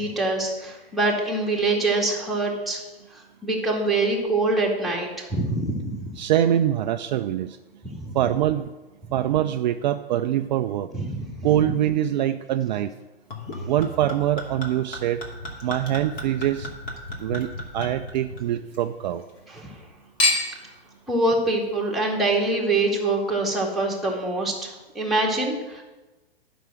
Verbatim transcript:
heaters, but in villages, huts become very cold at night. Same in Maharashtra village. Farmer, farmers wake up early for work. Cold wind is like a knife. One farmer on news said, "My hand freezes when I take milk from cow." Poor people and daily wage workers suffers the most. Imagine